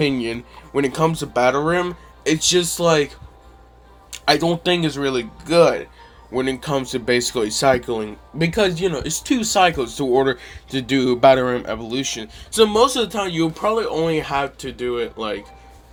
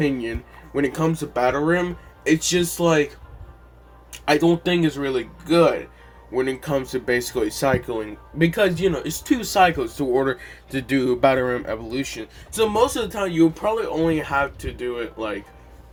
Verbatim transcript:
opinion, when it comes to Battle Rim, it's just like, I don't think it's really good when it comes to basically cycling, because, you know, it's two cycles to order to do Battle Rim Evolution. So most of the time, you'll probably only have to do it, like,